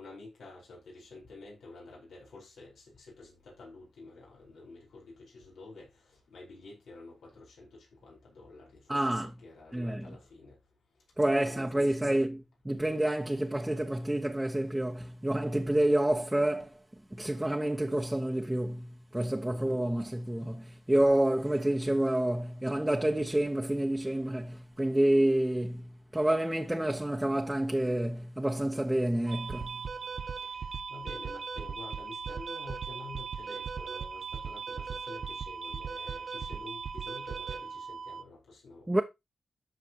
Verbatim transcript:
Un'amica, cioè, recentemente vuole andare a vedere, forse si è presentata all'ultimo, non mi ricordo di preciso dove, ma i biglietti erano quattrocentocinquanta dollari, forse ah, che era arrivata eh. alla fine. Può essere, poi sai, dipende anche che partita è partita, per esempio durante i playoff sicuramente costano di più, questo è poco ma sicuro. Io, come ti dicevo, ero andato a dicembre, fine dicembre, quindi probabilmente me la sono cavata anche abbastanza bene, ecco. Va bene Matteo, guarda, mi stanno chiamando al telefono, è stata una conversazione piacevole, ti saluto e magari ci sentiamo la prossima volta.